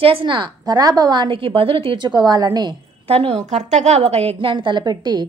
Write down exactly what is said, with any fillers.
చేసిన పరాభవానికి బదులు తీర్చుకోవాలని తను కర్తగా ఒక యజ్ఞాన్ని తలపెట్టి